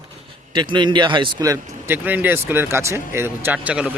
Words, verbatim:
techno India high স্কুলের techno India স্কুলের কাছে এই দেখুন চার চাকা লোকের